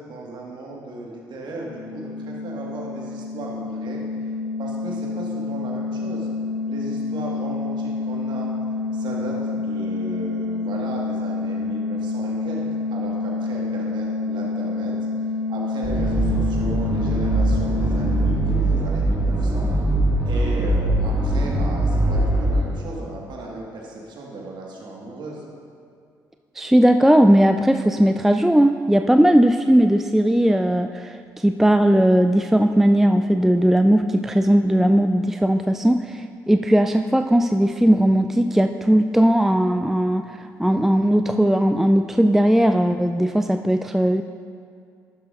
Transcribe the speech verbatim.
dans un monde littéraire, du coup, je préfère avoir des histoires vraies parce que c'est pas souvent la même chose. Les histoires romantiques qu'on a, ça date de, voilà, des années mille neuf cents et quelques, alors qu'après Internet, l'Internet, après les réseaux sociaux, les générations des années deux mille, des années mille neuf cents, et euh, après, bah, c'est pas du tout la même chose, on n'a pas la même perception des relations amoureuses. Je suis d'accord, mais après, il faut se mettre à jour, hein. Il y a pas mal de films et de séries euh, qui parlent euh, différentes manières en fait de, de l'amour, qui présentent de l'amour de différentes façons. Et puis à chaque fois, quand c'est des films romantiques, il y a tout le temps un, un- un- un autre, un, un autre truc derrière. Euh, Des fois, ça peut être euh,